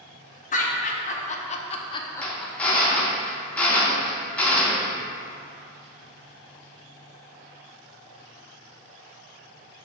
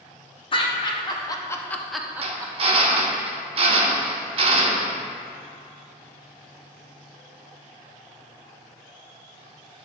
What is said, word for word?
(no speech)